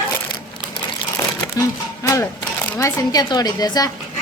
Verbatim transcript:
હમ હાલો માસીને ક્યાં તોડી દે જા